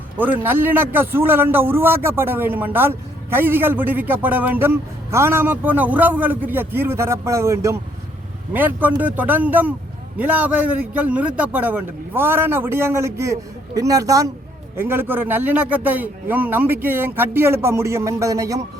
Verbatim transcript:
ஒரு நல்லிணக்க சூழல் ஒன்று உருவாக்கப்பட வேண்டுமென்றால் கைதிகள் விடுவிக்கப்பட வேண்டும், காணாமல் போன உறவுகளுக்குரிய தீர்வு தரப்பட வேண்டும், மேற்கொண்டு தொடர்ந்தும் நில அபகரிப்புகள் நிறுத்தப்பட வேண்டும். இவ்வாறான விடயங்களுக்கு பின்னர் தான் எங்களுக்கு ஒரு நல்லிணக்கத்தையும் நம்பிக்கையையும் கட்டியெழுப்ப முடியும் என்பதனையும்